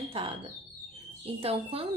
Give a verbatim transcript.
Então, quando